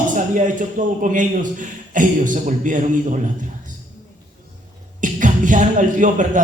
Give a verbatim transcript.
había hecho todo con ellos, ellos se volvieron idólatras y cambiaron al Dios verdadero.